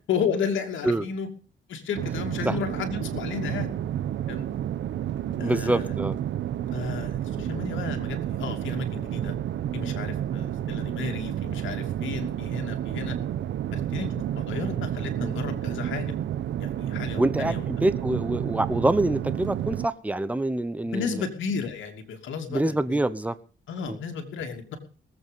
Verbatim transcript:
وهو ده اللي إحنا إمم. عارفينه والشركة تمام، مش عايزين صح. نروح لحد ينصب علينا يعني، فاهم؟ بالضبط آآ آه. فالسوشيال ميديا بقى لمّا جات آه، في أماكن جديدة، في مش عارف ستيلا دي ماري، في مش عارف فين، في هنا، في هنا، فنبتدي نشوف فغيّرت بقى خلّتنا نجرّب كذا حاجة، يعني حاجة وأنت والتانية قاعد في البيت و و وع وضامن إن التجربة هتكون صح، يعني ضامن إن إن بنسبة ال كبيرة، يعني ب خلاص بقى بنسبة كبيرة بالضبط، آه، إمم. بنسبة كبيرة يعني بن